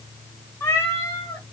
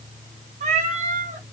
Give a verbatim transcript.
(no speech)